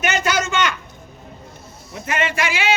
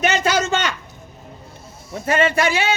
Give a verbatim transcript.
Del taruba. Muntarar tariye.